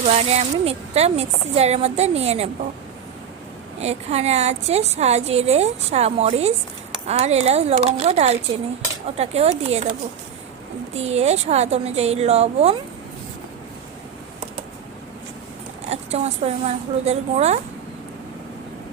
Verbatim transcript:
এবারে আমি একটা মিক্সি জারের মধ্যে নিয়ে নেব। এখানে আছে সাজিরে, মরিচ আর এলাচ, লবঙ্গ, দারচিনি, ওটাকেও দিয়ে দেব। দিয়ে স্বাদ অনুযায়ী লবণ, এক চামচ পরিমাণ হলুদের গুঁড়া,